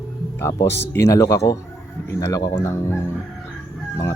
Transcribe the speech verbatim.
Tapos inalok ako, inalok ako ng mga